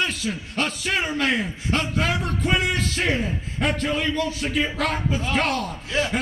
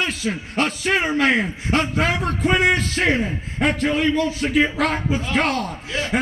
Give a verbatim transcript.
Listen, a sinner man has never quit his sinning until he wants to get right with God.